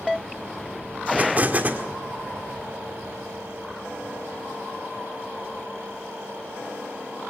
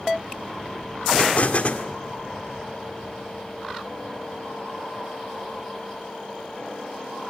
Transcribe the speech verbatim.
(no speech)